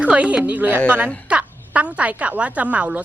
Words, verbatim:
เคยเห็นอีกเลยตอนนั้นกะตั้งใจกะว่าจะเหมารถ